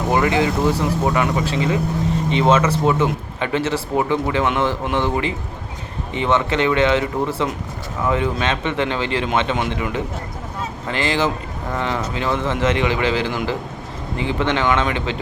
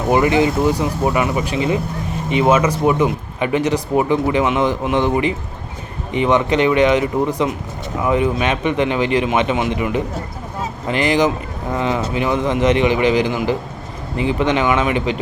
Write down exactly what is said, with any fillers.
Already ഒരു tourism സ്പോട്ടാണ്. പക്ഷെങ്കിൽ ഈ വാട്ടർ സ്പോർട്ടും അഡ്വഞ്ചറസ് സ്പോർട്ടും കൂടി വന്ന വന്നതുകൂടി ഈ വർക്കലയുടെ ആ ഒരു ടൂറിസം ആ ഒരു മാപ്പിൽ തന്നെ വലിയൊരു മാറ്റം വന്നിട്ടുണ്ട്. അനേകം വിനോദസഞ്ചാരികൾ ഇവിടെ വരുന്നുണ്ട്. നിങ്ങൾക്ക് ഇപ്പോൾ തന്നെ കാണാൻ വേണ്ടി പറ്റും.